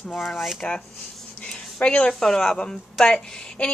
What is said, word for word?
more like a regular photo album. But anyway,